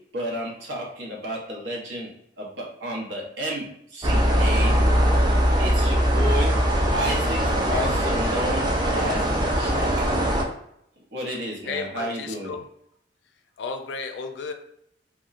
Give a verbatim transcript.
but I'm talking about the legend about on the M C A. It's your boy Isaac, also known as what it is, man. How you doing? All great, all good.